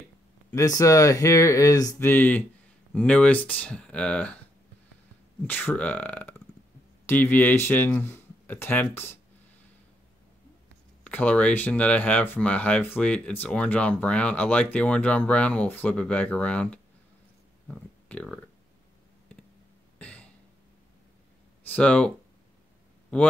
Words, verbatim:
This uh, here is the newest uh, tr uh, deviation attempt coloration that I have for my Hive Fleet. It's orange on brown. I like the orange on brown. We'll flip it back around. I'll give her. So what